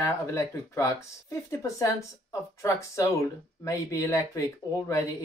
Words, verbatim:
of electric trucks. fifty percent of trucks sold may be electric already